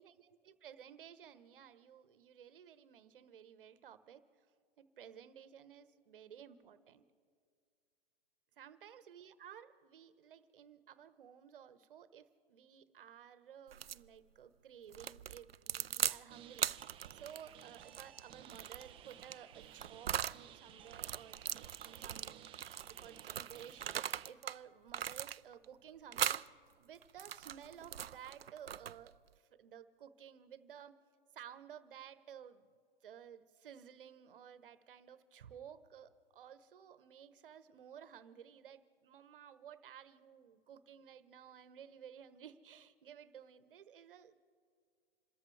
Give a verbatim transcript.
thing is the presentation. Yeah, you you really very mentioned very well topic that presentation is very important. Sometimes we are we like in our homes also, if we are uh, like uh, craving, if we are hungry, so uh, if our, our mother put a, a chop on somewhere or in some for some dish, if our mother is uh, cooking something, with the smell of that uh, f- the cooking, with the sound of that uh, the sizzling or that kind of choke uh, also makes us more hungry, that mama, what are you cooking right now? I'm really very hungry. Give it to me. This is a